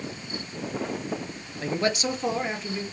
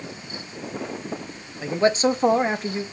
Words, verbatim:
Are you wet so far after you